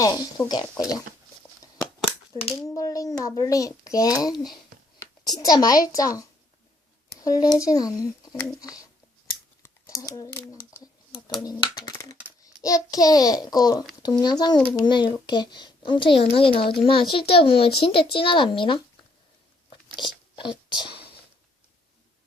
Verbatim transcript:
소개할 거예요. 블링블링 마블링 겐 진짜 말짱. 설레진 않, 않나요? 다 설레진 않거든요. 마블링이니까. 이렇게 이거 동영상으로 보면 이렇게 엄청 연하게 나오지만 실제로 보면 진짜 진하답니다. 아차.